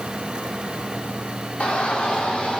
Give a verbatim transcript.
(no speech)